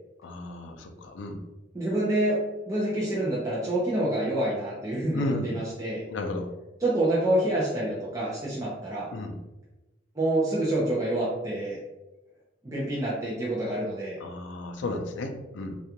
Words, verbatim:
ああ、そっか。うん。自分で分析してるんだったら、腸機能が弱いなっていう風にうん。思っていまして、なるほど。ちょっとお腹を冷やしたりだとかしてしまったら、うん。もうすぐ小腸が弱って、便秘になってっていうことがあるので、ああ、そうなんですね。うん。